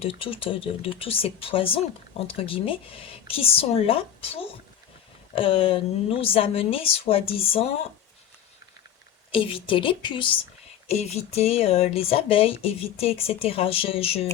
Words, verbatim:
de, toute, de, de tous ces poisons, entre guillemets, qui sont là pour euh, nous amener, soi-disant, éviter les puces, éviter euh, les abeilles, éviter, et cetera. Je, je,